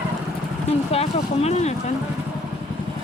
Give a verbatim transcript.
Nunca ako kumanan kan.